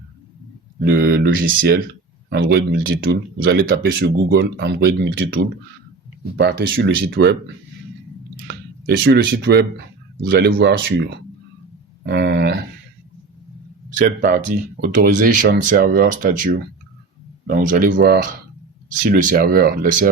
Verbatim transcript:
le logiciel Android Multitool. Vous allez taper sur Google Android Multitool. Vous partez sur le site web. Et sur le site web, vous allez voir sur euh, cette partie Authorization Server Status. Donc vous allez voir si le serveur, le serveur